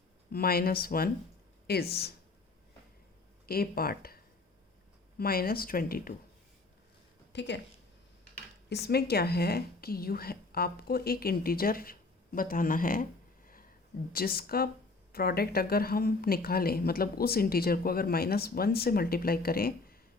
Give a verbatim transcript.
minus one is A part minus twenty-two. ठीक है, इसमें क्या है कि यू है आपको एक इंटीजर बताना है जिसका प्रोडक्ट अगर हम निकालें, मतलब उस इंटीजर को अगर माइनस वन से मल्टीप्लाई करें